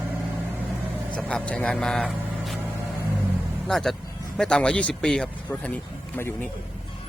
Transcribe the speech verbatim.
สภาพใช้งานมาน่าจะไม่ต่ำกว่ายี่สิบปีครับรถคันนี้มาอยู่นี่